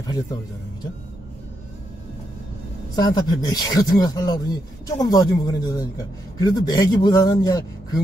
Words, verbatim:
팔렸다고 그러잖아요, 그죠? 산타페 매기 같은 거 살려고 그러니 조금 더 주면 그런 여자니까. 그래도 매기보다는 그냥 그